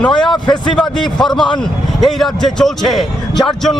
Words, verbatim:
নয়া ফেসিবাদী ফরমান এই রাজ্যে চলছে, যার জন্য